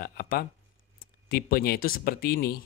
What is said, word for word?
apa tipenya itu seperti ini.